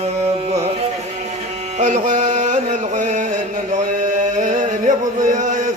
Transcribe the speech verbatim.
العين العين العين يا ابو ضياء